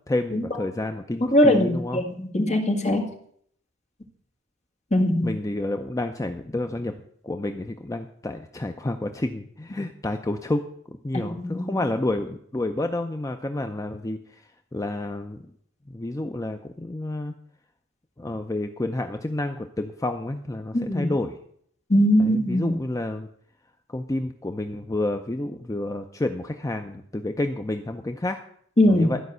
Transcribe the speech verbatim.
thêm cả thời gian và kinh rất là phí đúng không? nhiều, chính xác chính xác. Ừ. Mình thì ờ, cũng đang trải, tức là doanh nghiệp của mình thì cũng đang trải trải qua quá trình tái cấu trúc cũng À, nhiều. Tức không phải là đuổi đuổi bớt đâu, nhưng mà căn bản là gì, là ví dụ là cũng ờ, ờ, về quyền hạn và chức năng của từng phòng ấy là nó ừ. sẽ thay đổi. Ừ. Đấy, ví dụ như là công ty của mình vừa ví dụ vừa chuyển một khách hàng từ cái kênh của mình sang một kênh khác, Ừ. kiểu như vậy.